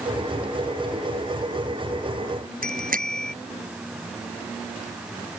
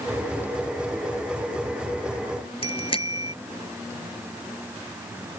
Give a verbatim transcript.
(no speech)